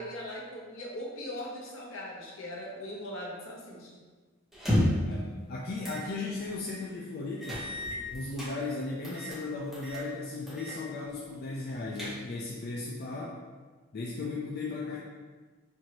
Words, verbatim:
Ia lá e comia o pior dos salgados, que era o enrolado de salsicha. Aqui, aqui a gente tem no centro de Floripa, uns lugares ali bem na saída da rodoviária, que assim, três salgados por dez reais. E esse preço tá, desde que eu me mudei pra cá.